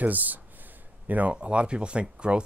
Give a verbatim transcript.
because, you know, a lot of people think growth